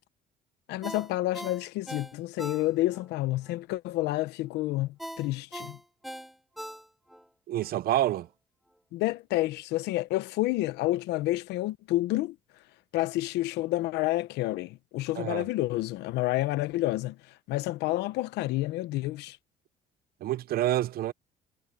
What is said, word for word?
Ah, mas São Paulo eu acho mais esquisito. Não sei, eu odeio São Paulo. Sempre que eu vou lá, eu fico triste. Em São Paulo? Detesto. Assim, eu fui, a última vez foi em outubro pra assistir o show da Mariah Carey. O show foi Aham. maravilhoso. A Mariah é maravilhosa. Mas São Paulo é uma porcaria, meu Deus. É muito trânsito, né?